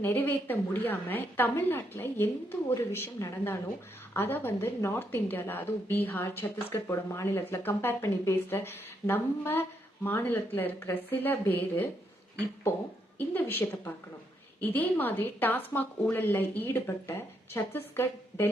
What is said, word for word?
நிறைவேற்ற முடியாம தமிழ்நாட்டுல எந்த ஒரு விஷயம் நடந்தாலும் அதை வந்து நார்த் இந்தியால, அதுவும் பீகார், சத்தீஸ்கர் போட மாநிலத்துல கம்பேர் பண்ணி பேசுற நம்ம மாநிலத்துல இருக்கிற சில பேரு இப்போ இந்த விஷயத்த பார்க்கணும். இதே மாதிரி டாஸ்மாக் ஊழல்ல ஈடுபட்ட சத்தீஸ்கர்,